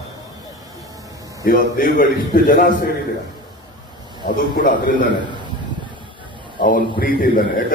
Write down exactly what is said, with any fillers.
ಇವತ್ತು ನೀವುಗಳು ಇಷ್ಟು ಜನ ಸೇರಿದ್ದೀರ ಅದು ಕೂಡ ಅದರಿಂದಾನೆ, ಅವನ ಪ್ರೀತಿ ಇದ್ದಾನೆ.